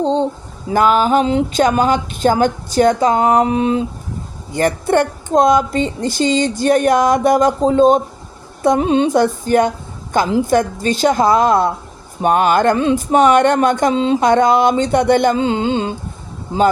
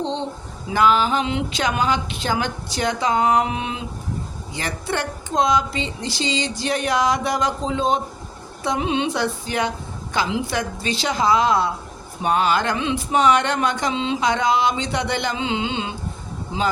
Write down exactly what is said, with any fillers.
నాహం క్షమః క్షమచ్యతాం యత్ర క్వాపి నిషీజ్య యాదవకులోత్తంసస్య కంసద్విషః స్మారం స్మారమఘం హరామి తదలం